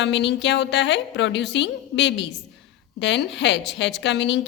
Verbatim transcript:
का मीनिंग क्या होता है? Producing babies. Then hatch, hatch का मीनिंग